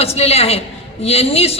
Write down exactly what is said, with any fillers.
बसलेले आहेत यांनी